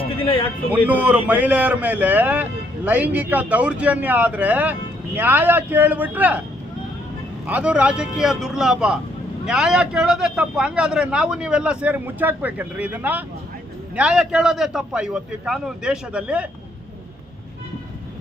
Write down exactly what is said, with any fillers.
ಮುನ್ನೂರು ಮಹಿಳೆಯರ ಮೇಲೆ ಲೈಂಗಿಕ ದೌರ್ಜನ್ಯ ಆದ್ರೆ ನ್ಯಾಯ ಕೇಳ್ಬಿಟ್ರೆ ಅದು ರಾಜಕೀಯ ದುರ್ಲಾಭ. ನ್ಯಾಯ ಕೇಳೋದೇ ತಪ್ಪ. ಹಂಗಾದ್ರೆ ನಾವು ನೀವೆಲ್ಲ ಸೇರಿ ಮುಚ್ಚಾಕ್ಬೇಕೇನ್ರಿ ಇದನ್ನ? ನ್ಯಾಯ ಕೇಳೋದೇ ತಪ್ಪ ಇವತ್ತು ಈ ಕಾನೂನು ದೇಶದಲ್ಲಿ?